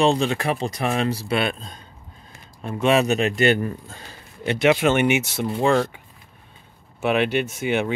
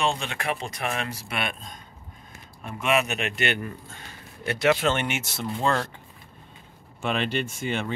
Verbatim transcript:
sold it a couple times, but I'm glad that I didn't. It definitely needs some work, but I did see a